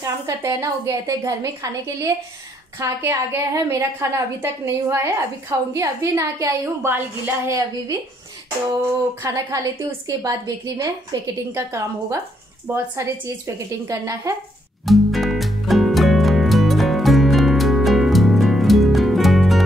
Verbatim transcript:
काम करते हैं ना, वो गए थे घर में खाने के लिए, खा के आ गए हैं। मेरा खाना अभी तक नहीं हुआ है, अभी खाऊंगी। अभी नहा के आई हूँ, बाल गीला है अभी भी, तो खाना खा लेती हूँ। उसके बाद बेकरी में पैकेटिंग का काम होगा, बहुत सारे चीज़ पैकेटिंग करना है।